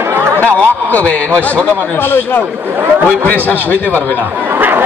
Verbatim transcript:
না ওয়াক করে ওই ছোট মানুষ ওই প্রেসার সইতে পারবে না।